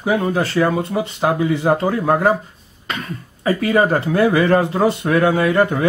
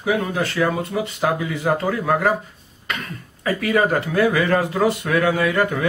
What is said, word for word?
თქვენ უნდა შეამოწმოთ სტაბილიზატორი, მაგრამ აი პირადად მე ვერასდროს ვერანაირად